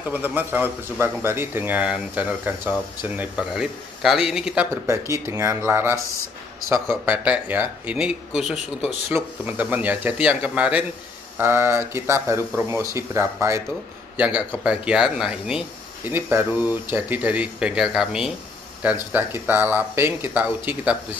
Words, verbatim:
Teman-teman, selamat berjumpa kembali dengan channel Gunshop Sniper Elite. Kali ini kita berbagi dengan laras sogok petek ya. Ini khusus untuk slug teman-teman ya. Jadi yang kemarin uh, kita baru promosi berapa itu yang nggak kebagian. Nah ini ini baru jadi dari bengkel kami dan sudah kita laping, kita uji, kita